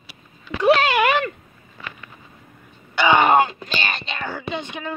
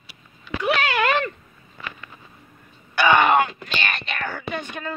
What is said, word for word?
Glenn! Oh, man, that hurt. That's gonna